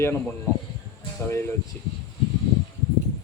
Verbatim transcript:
கல்யாணம் பண்ணோம் சபையில் வச்சு.